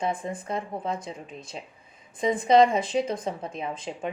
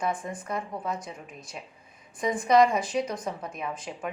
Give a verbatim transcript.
તો આ સંસ્કાર હોવા જરૂરી છે. સંસ્કાર હશે તો સંપત્તિ આવશે, પણ